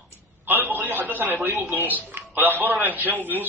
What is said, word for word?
قال البخاري حدثنا ابراهيم بن موسى قال اخبرنا هشام بن يوسف